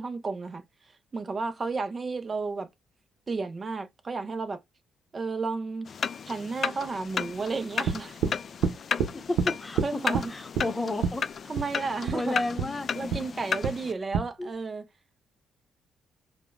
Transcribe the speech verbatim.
ฮ่องกงอะค่ะ เหมือนกับว่าเขาอยากให้เราแบบเปลี่ยนมาก เขาอยากให้เราแบบ เออ ลองหันหน้าเข้าหาหมู อะไรอย่างเงี้ย ค่ะ ก็เลยบอกว่า โอ้โฮ ทำไมล่ะ โอ้ แรงมาก เรากินไก่เราก็ดีอยู่แล้ว เออ